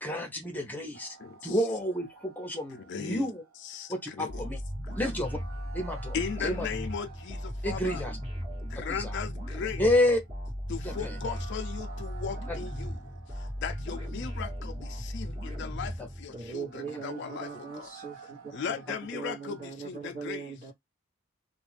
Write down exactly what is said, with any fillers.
Grant me the grace to always focus on you, what you have for me. Lift your voice. In the name of Jesus, Father, grant us grace to focus on you, to walk in you, that your miracle be seen in the life of your children, in our life, oh God. Let the miracle be seen, the grace